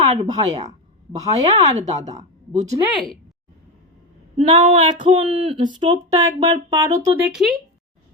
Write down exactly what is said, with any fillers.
আর ভায়া, ভায়া আর দাদা, বুঝলে? নাও এখন স্টোভটা একবার পারো তো দেখি।